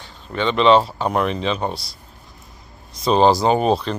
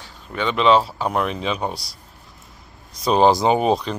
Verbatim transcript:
We had to build a Amerindian house. So I was now walking